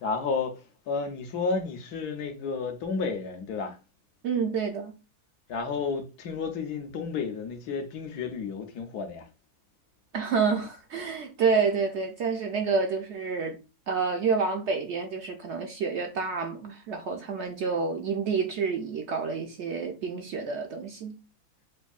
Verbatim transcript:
然后呃，你说你是那个东北人对吧？嗯，对的。然后听说最近东北的那些冰雪旅游挺火的呀。对对对，但是那个就是呃，越往北边就是可能雪越大嘛，然后他们就因地制宜搞了一些冰雪的东西。